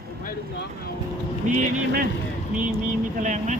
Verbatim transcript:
ให้ลูกน้องเอามีนี่ไหมมีมีมีแถลงไหม